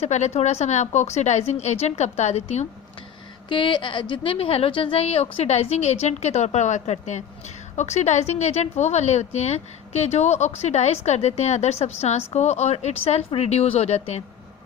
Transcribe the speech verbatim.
सबसे पहले थोड़ा सा मैं आपको ऑक्सीडाइजिंग एजेंट का बता देती हूँ कि जितने भी हैलोजन्स हैं ये ऑक्सीडाइजिंग एजेंट के तौर पर वर्क करते हैं। ऑक्सीडाइजिंग एजेंट वो वाले होते हैं कि जो ऑक्सीडाइज कर देते हैं अदर सब्सटेंस को और इटसेल्फ रिड्यूस हो जाते हैं।